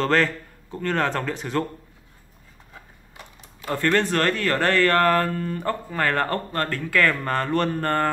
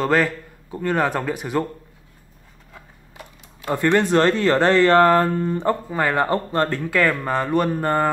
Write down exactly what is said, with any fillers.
rờ bê cũng như là dòng điện sử dụng. Ở phía bên dưới thì ở đây uh, ốc này là ốc uh, đính kèm uh, luôn uh,